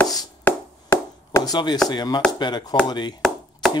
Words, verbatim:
Well, it's obviously a much better quality